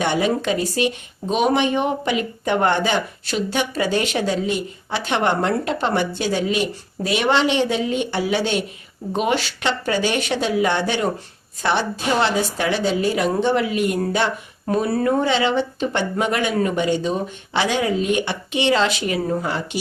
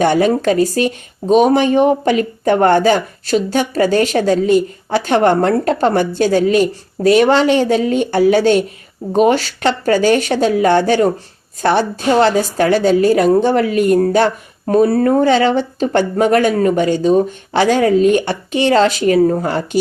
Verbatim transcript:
ಅಲಂಕರಿಸಿ ಗೋಮಯೋಪಲಿಪ್ತವಾದ ಶುದ್ಧ ಪ್ರದೇಶದಲ್ಲಿ ಅಥವಾ ಮಂಟಪ ಮಧ್ಯದಲ್ಲಿ, ದೇವಾಲಯದಲ್ಲಿ ಅಲ್ಲದೆ ಗೋಷ್ಠ ಪ್ರದೇಶದಲ್ಲಾದರೂ ಸಾಧ್ಯವಾದ ಸ್ಥಳದಲ್ಲಿ ರಂಗವಲ್ಲಿಯಿಂದ ಮುನ್ನೂರ ಅರವತ್ತು ಪದ್ಮಗಳನ್ನು ಬರೆದು ಅದರಲ್ಲಿ ಅಕ್ಕಿ ರಾಶಿಯನ್ನು ಹಾಕಿ